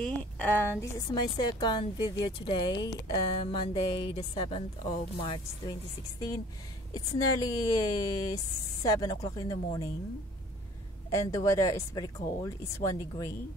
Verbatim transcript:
Uh, this is my second video today, uh, Monday the seventh of March twenty sixteen. It's nearly seven o'clock in the morning and the weather is very cold. It's one degree.